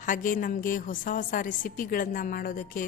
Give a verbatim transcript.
ಹಾಗೆ ನಮಗೆ ಹೊಸ ಹೊಸ ರೆಸಿಪಿಗಳನ್ನು ಮಾಡೋದಕ್ಕೆ